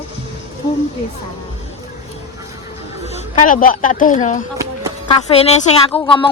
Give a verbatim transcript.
Bum desa. Kalau mbak tak dono. Kafene sing aku ngomong